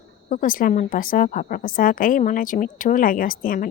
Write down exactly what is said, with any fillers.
को कसलाई मन पर्छ फापर साग है। मलाई चाहिँ मिठो लाग्यो अस्ति आमाले